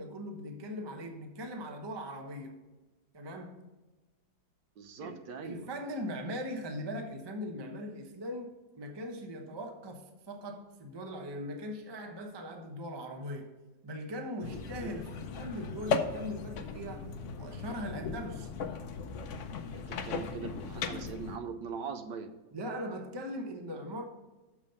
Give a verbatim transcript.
كله بنتكلم عليه، بنتكلم على دول عربيه. تمام. بالظبط ايوه. الفن المعماري خلي بالك، الفن المعماري الاسلامي ما كانش بيتوقف فقط في الدول العربيه، ما كانش قاعد بس على قد الدول العربيه، بل كان مشتهر في كل الدول اللي كان مفاتح فيها واشهرها الاندلس. كده حتى سيدنا عمرو بن العاص بقى. لا انا بتكلم ان المعمار